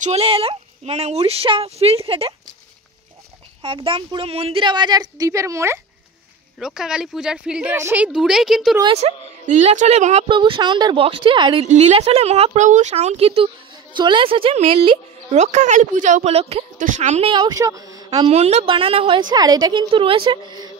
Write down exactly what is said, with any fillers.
চলে এলাম মানে উড়িষ্যা ফিল্ড খেটে একদম পুরো মন্দিরা বাজার দ্বীপের মোড়ে রক্ষাকালী পূজার ফিল্ডে। সেই দূরেই কিন্তু রয়েছে লীলাচলে মহাপ্রভু সাউন্ডের বক্সটি, আর লীলাচলে মহাপ্রভু সাউন্ড কিন্তু চলে এসেছে মেনলি রক্ষাকালী পূজা উপলক্ষে। তো সামনেই অবশ্য মণ্ডপ বানানো হয়েছে, আর এটা কিন্তু রয়েছে